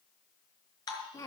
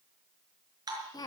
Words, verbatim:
(no speech)